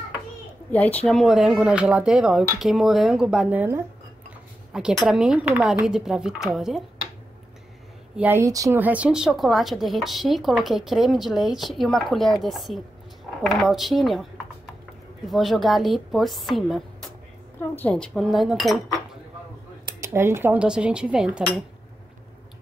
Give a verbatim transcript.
E aí tinha morango na geladeira, ó. Eu piquei morango, banana. Aqui é pra mim, pro marido e pra Vitória. E aí tinha o restinho de chocolate, eu derreti, coloquei creme de leite e uma colher desse ovo maltine, ó. E vou jogar ali por cima. Pronto, gente, quando nós não tem... A gente quer um doce, a gente inventa, né?